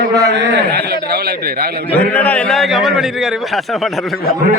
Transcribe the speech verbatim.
ராகுல் ராகுல் ராகுல் ராகுல் என்ன கமெண்ட் பண்ணிட்டு இருக்காரு.